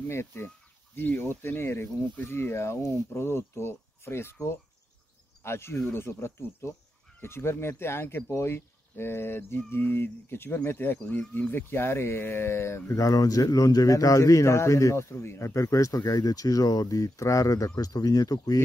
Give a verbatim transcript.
permette di ottenere comunque sia un prodotto fresco, acidulo soprattutto, che ci permette anche poi eh, di, di, che ci permette ecco, di, di invecchiare, eh, che dà longe, longevità, longevità al vino, quindi vino. È per questo che hai deciso di trarre da questo vigneto qui